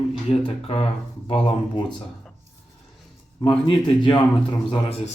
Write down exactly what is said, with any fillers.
Є така баламбуца. Магніти діаметром зараз я